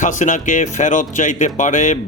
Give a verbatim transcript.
হাসিনাকে ফেরত চাইতে পারে